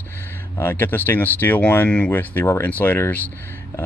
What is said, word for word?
Uh, get the stainless steel one with the rubber insulators.